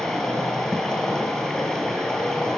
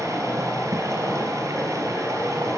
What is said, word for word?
(no speech)